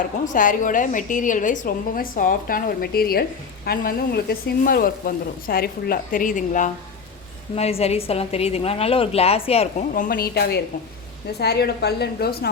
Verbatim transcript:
இருக்கும். சாரியோட material wise ரொம்பவே சாஃப்டான ஒரு மெட்டீரியல். அண்ட் வந்து உங்களுக்கு சிம்மர் ஒர்க் வந்துடும் சாரீ ஃபுல்லாக. தெரியுதுங்களா? இந்த மாதிரி ஜரீஸ் எல்லாம் தெரியுதுங்களா? நல்ல ஒரு கிளாஸியாக இருக்கும், ரொம்ப நீட்டாகவே இருக்கும். இந்த சாரியோட பல்லு அண்ட் ப்ளவுஸ் நான்